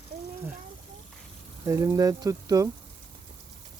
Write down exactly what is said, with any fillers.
Elimden tut. Elimden tuttum.